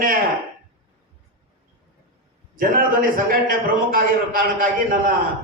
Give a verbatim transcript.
ಜನರ ಧ್ವನಿ ಸಂಘಟನೆ ಪ್ರಮುಖ ಆಗಿರೋ ಕಾರಣಕ್ಕಾಗಿ ನನ್ನ